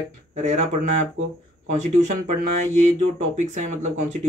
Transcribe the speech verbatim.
RERA पढ़ना है आपको, कॉन्स्टिट्यूशन पढ़ना है। ये जो टॉपिक्स हैं मतलब कॉन्स्टिट्यूशन